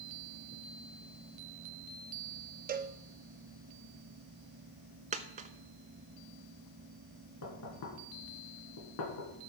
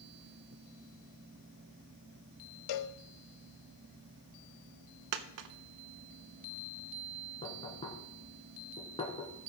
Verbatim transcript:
(no speech)